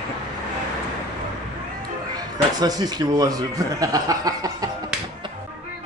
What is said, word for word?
Как сосиски выложит.